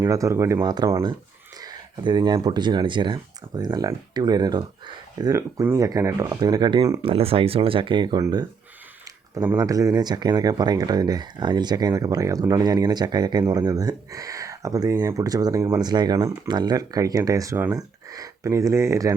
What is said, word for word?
ഇല്ലാത്തവർക്ക് വേണ്ടി മാത്രമാണ്. അതായത് ഞാൻ പൊട്ടിച്ച് കാണിച്ചു തരാം. അപ്പോൾ ഇത് നല്ല അടിപൊളിയായിരുന്നു കേട്ടോ. ഇതൊരു കുഞ്ഞു ചക്കയാണ് കേട്ടോ. അപ്പോൾ ഇതിനെക്കാട്ടിയും നല്ല സൈസുള്ള ചക്കയൊക്കെ ഉണ്ട്. അപ്പോൾ നമ്മുടെ നാട്ടിൽ ഇതിനെ ചക്ക എന്നൊക്കെ പറയും കേട്ടോ. ഇതിൻ്റെ ആഞ്ഞിൽ ചക്ക എന്നൊക്കെ പറയും. അതുകൊണ്ടാണ് ഞാനിങ്ങനെ ചക്ക ചക്ക എന്ന് പറഞ്ഞത്. അപ്പോൾ ഇത് ഞാൻ പൊട്ടിച്ചപ്പോൾ തന്നെ നിങ്ങൾക്ക് മനസ്സിലായി കാണും. നല്ല കഴിക്കാൻ ടേസ്റ്റുമാണ്. പിന്നെ ഇതിൽ